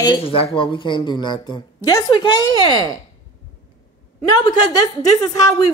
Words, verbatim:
That's exactly why we can't do nothing. Yes, we can. No, because this this is how we